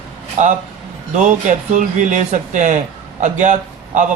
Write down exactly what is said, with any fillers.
आप दो कैप्सूल भी ले सकते हैं। अज्ञात आप